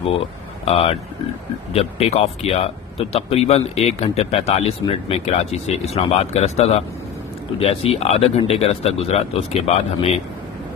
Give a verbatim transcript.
वो आ, जब take off किया तो तकरीबन एक घंटे पैंतालीस मिनट में कराची से इस्लामाबाद का रास्ता था। तो जैसे ही आधा घंटे का रास्ता गुजरा तो उसके बाद हमें